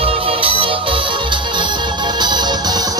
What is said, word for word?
(no speech)